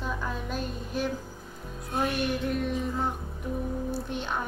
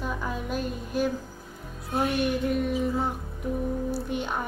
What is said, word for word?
عليهم غير المغضوب